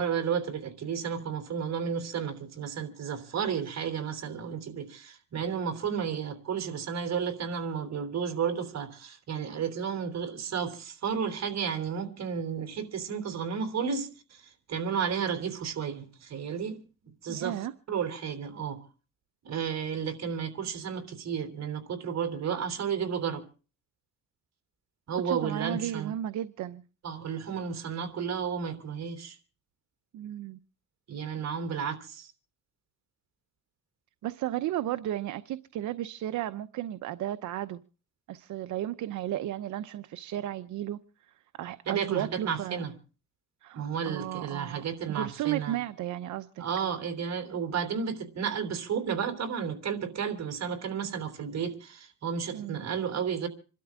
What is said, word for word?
اللي هو أنتِ بتأكليه سمك، هو المفروض ممنوع منه السمك، أنتِ مثلًا تزفّري الحاجة مثلًا لو أنتِ ب مع إنه المفروض ما ياكلش، بس أنا عايزة أقول لِك أنا ما بيرضوش برضه، ف يعني قالت لهم أنتم صفّروا الحاجة، يعني ممكن حتّة سمكة صغنّنة خالص تعملوا عليها رغيف وشوية، تخيّلي! ياه! تزفّروا الحاجة آه، آآ لكن ما ياكلش سمك كتير، لإن كتره برضه بيوقّع شعره ويجيب له جَرَب. كتر هو الطعام دي واللانشون مهمة جدًا. آه، اللحوم المصنّعة كلّها هو ما ياكلهاش، إمم. يعمل معاهم بالعكس. بس غريبة برضه، يعني أكيد كلاب الشارع ممكن يبقى ده تعاده، بس لا يمكن هيلاقي يعني لانشون في الشارع ييجي له أح ده بياكلوا قصدي حاجات ياكله ف معفنة، ما هو الك آه، آه، الحاجات جرثومة المعفنة معدة يعني قصدِك. آه، الج وبعدين بتتنقل بسهولة بقى طبعًا من كلب لكلب، بس أنا باتكلم مثلًا لو في البيت، هو مش إمم. هتتنقل له أوي غير